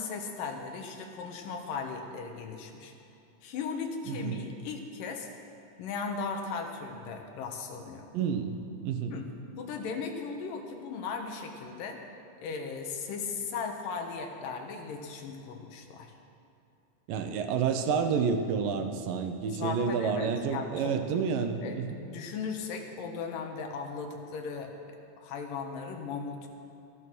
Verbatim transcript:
ses telleri, işte konuşma faaliyetleri gelişmiş. Hyolit kemiği ilk kez Neandertal türünde rastlanıyor. Bu da demek oluyor ki bunlar bir şekilde e, sessel faaliyetlerle iletişim kurmuşlar. Yani e, araçlar da yapıyorlardı sanki. Zaten şeyleri de var. Evet, yani çok, yani, evet değil mi yani? Evet, düşünürsek o dönemde avladıkları hayvanları mamut